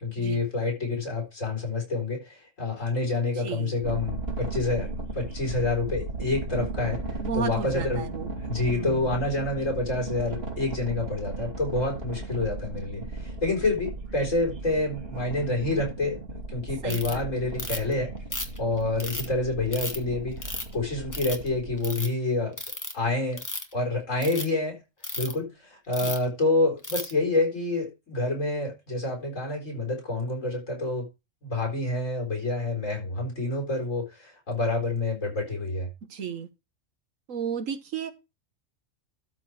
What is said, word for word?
जी। क्योंकि flight tickets आप जान समझते होंगे अ, आने-जाने का कम जी। से कम पच्चीस हज़ार पच्चीस हज़ार रुपए एक तरफ का है, तो बहुत हो वापस अगर जाता है वो। जी, तो आना-जाना मेरा पचास हज़ार एक जने का पड़ जाता है, तो बहुत मुश्किल हो जाता है मेरे लिए। लेकिन फिर भी पैसे उतने मायने नहीं रखते क्योंकि सही परिवार बात है। मेरे लिए पहले है और इसी तरह से भैया के लिए भी कोशिश उनकी रहती है कि वो भी अ, आएँ और आए भी हैं, बिल्कुल। जी। अ, तो बस यही है कि घर में जैसा आपने कहा ना कि मदद कौन-कौन कर सकता है, तो भाभी हैं, भैया हैं, मैं हूँ। हम तीनों पर वो अ, बराबर में ब बँटी हुई है। जी। तो देखिए